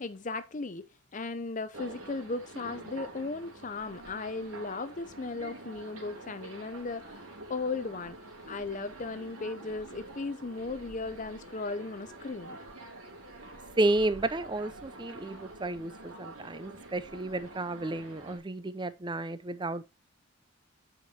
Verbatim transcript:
Exactly, and uh, physical books has their own charm. I love the smell of new books and even the old one. I love turning pages. It feels more real than scrolling on a screen. Same, but I also feel ebooks are useful sometimes, especially when traveling or reading at night without